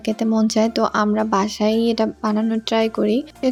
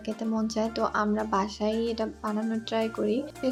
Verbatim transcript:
খেতে মন চায়, তো আমরা বাসায় এটা বানানোর ট্রাই করি।